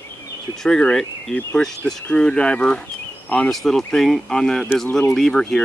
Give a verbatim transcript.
to trigger it, you push the screwdriver on this little thing, on the, there's a little lever here